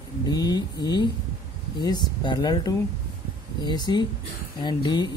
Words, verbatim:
D E is parallel to A C and D